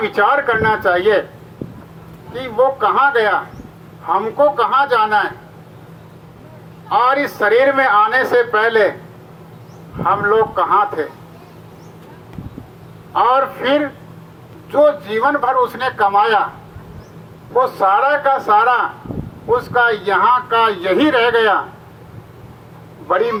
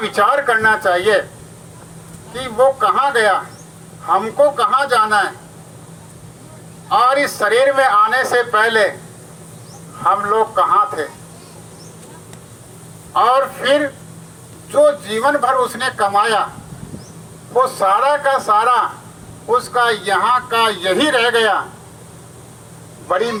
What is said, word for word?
विचार करना चाहिए कि वो कहाँ गया, हमको कहाँ जाना है, और इस शरीर में आने से पहले हम लोग कहाँ थे, और फिर जो जीवन भर उसने कमाया वो सारा का सारा उसका यहाँ का यही रह गया। बड़ी